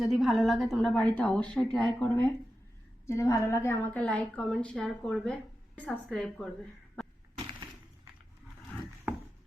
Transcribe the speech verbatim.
যদি ভালো লাগে তোমরা বাড়িতে অবশ্যই ট্রাই করবে। যদি ভালো লাগে আমাকে লাইক কমেন্ট শেয়ার করবে, সাবস্ক্রাইব করবে।